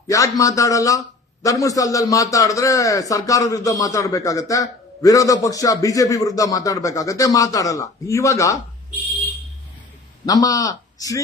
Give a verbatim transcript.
ಯಾಕೆ ಮಾತಾಡಲ್ಲ? ಧರ್ಮಸ್ಥಳದಲ್ಲಿ ಮಾತಾಡಿದ್ರೆ ಸರ್ಕಾರ ವಿರುದ್ಧ ಮಾತಾಡಬೇಕಾಗತ್ತೆ, ವಿರೋಧ ಪಕ್ಷ ಬಿಜೆಪಿ ವಿರುದ್ಧ ಮಾತಾಡಬೇಕಾಗತ್ತೆ, ಮಾತಾಡಲ್ಲ. ಇವಾಗ ನಮ್ಮ ಶ್ರೀ